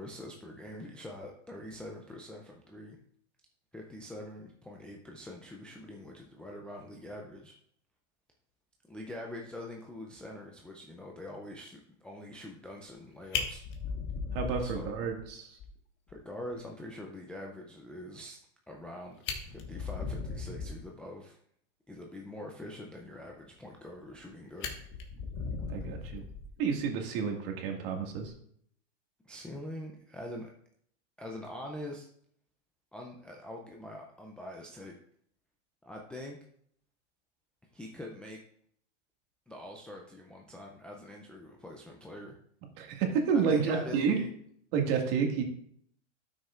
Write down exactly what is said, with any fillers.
assists per game. He shot thirty-seven percent from three, fifty-seven point eight percent true shooting, which is right around league average. League average does include centers, which, you know, they always shoot, only shoot dunks and layups. How about for guards? For guards, I'm pretty sure league average is around fifty-five, fifty-six. He's above. He's a bit more efficient than your average point guard or shooting guard. I got you. What do you see the ceiling for Cam Thomas is? Ceiling? As an, as an honest, un, I'll give my unbiased take. I think he could make the All-Star team one time as an injury replacement player. like Jeff Teague? Like Jeff Teague? He...